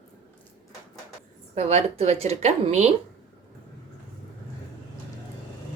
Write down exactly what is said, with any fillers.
இப்போ வறுத்து வச்சிருக்க மீன்,